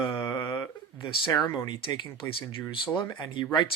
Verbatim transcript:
uh, the ceremony taking place in Jerusalem, and he writes